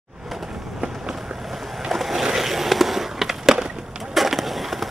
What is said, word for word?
(no speech)